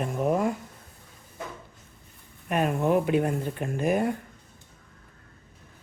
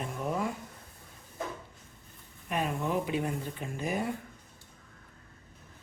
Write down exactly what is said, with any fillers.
பாருங்கோ இப்படி வந்திருக்குண்டு.